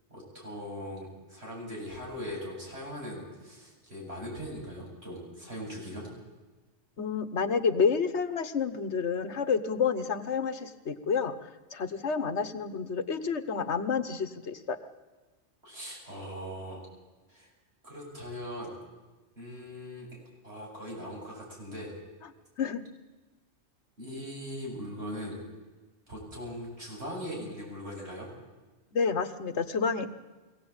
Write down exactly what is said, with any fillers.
보통 사람들이 하루에 좀 사용하는 게 많은 편인가요? 좀 사용 주기가? 음, 만약에 매일 사용하시는 분들은 하루에 두 번 이상 사용하실 수도 있고요. 자주 사용 안 하시는 분들은 일주일 동안 안 만지실 수도 있어요. 어, 그렇다면, 음, 아, 거의 나온 것 같은데, 이 물건은 보통 주방에 있는 물건인가요? 네, 맞습니다. 주방에